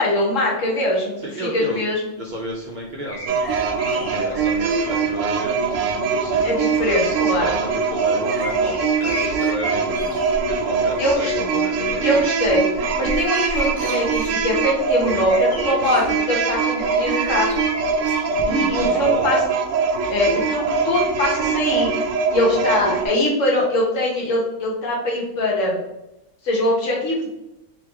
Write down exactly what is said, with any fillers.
Ai, não marca mesmo, Sim, tu eu, ficas eu, mesmo. eu só vi esse filme em criança, não, não vi em criança adulto, né? Porque hoje É os, diferente, os claro. pais habituais não é como as crianças agora veem mesmo ao pé do Eu, gost- cérebro, não é? eu gostei. Mas tem um filme também disse que é feito ter monóculo, é porque ele morre, porque ele está a conduzir um carro. E o filme passa, é, o filme todo passa-se aí. Ele está a ir para, ele tem, ele, ele está para ir para, ou seja, o objetivo